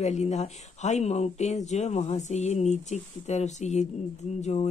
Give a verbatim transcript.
valley high mountains जो है वहां से ये नीचे की तरफ से ये जो